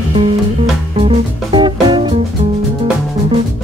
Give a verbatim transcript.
(no speech)